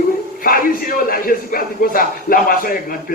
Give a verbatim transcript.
Fabrice, là, je suis pratiquement ça, la moisson est grande.